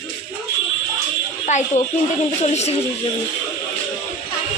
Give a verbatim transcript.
তাই তো কিনতে কিনতে চল্লিশ টাকা দিয়ে যাবে।